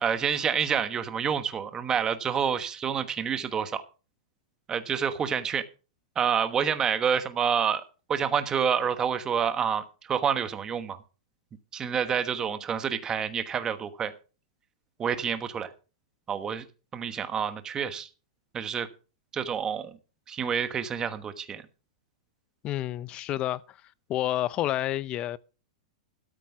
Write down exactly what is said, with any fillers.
呃，先想一想有什么用处，买了之后使用的频率是多少，呃，就是互相劝。啊、呃，我想买个什么，我想换车，然后他会说啊，车换了有什么用吗？现在在这种城市里开，你也开不了多快，我也体验不出来。啊，我这么一想啊，那确实，那就是这种行为可以省下很多钱。嗯，是的，我后来也